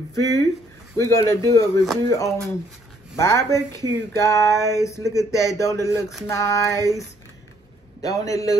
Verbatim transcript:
Review. We're gonna do a review on barbecue, guys. Look at that. Don't it look nice? Don't it look